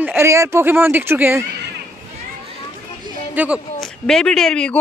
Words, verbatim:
Rare Pokemon दिख चुके हैं। देखो बेबी डेयर भी